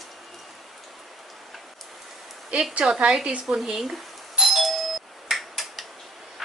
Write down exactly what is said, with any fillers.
एक चौथाई टीस्पून हींग,